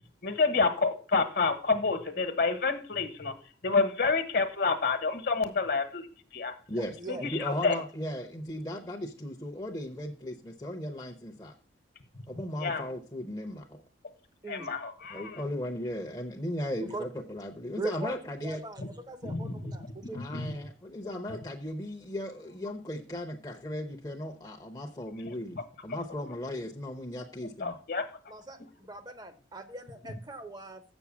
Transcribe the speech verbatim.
Me say be a couple so by event place, you know, they were very careful about them. Some of the liability there. Yes. Yeah, the, sure uh, yeah, indeed that that is true. So all the event placements on your license are open mouth food member. Member. Only one year and Ninya is for liability. It's America there. It's America, you be young kind of cacre if you know or my from me. Or my from a lawyer's no in your case. Yeah. Bernard, at the end of a car was